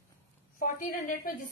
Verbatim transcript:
fourteen hundred पे जिस